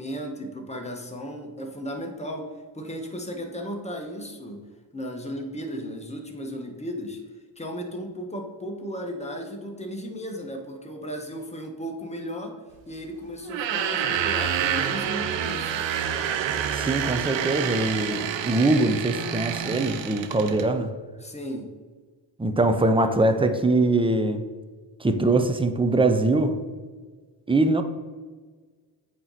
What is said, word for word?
e propagação é fundamental, porque a gente consegue até notar isso nas Olimpíadas, nas últimas Olimpíadas, que aumentou um pouco a popularidade do tênis de mesa, né? Porque o Brasil foi um pouco melhor e ele começou a ficar mais. Sim, com certeza. O Hugo, não sei se você conhece ele, o Calderano. Sim. Então, foi um atleta que, que trouxe assim, para o Brasil e não